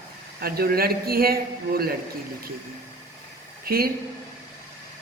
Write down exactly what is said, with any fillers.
और जो लड़की है वो लड़की लिखेगी। फिर